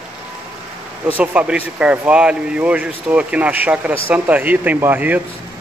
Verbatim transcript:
Eu sou Fabrício Carvalho e hoje estou aqui na Chácara Santa Rita, em Barretos,